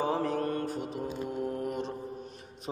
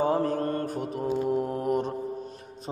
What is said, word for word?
من فطور